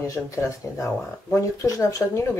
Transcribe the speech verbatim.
żebym teraz nie dała. Bo niektórzy na przykład nie lubią